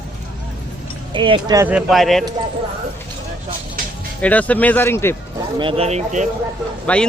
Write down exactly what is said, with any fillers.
এই একটা আছে বাইরের, এটা হচ্ছে মেজারিং টেপ। মেজারিং টেপ ভাই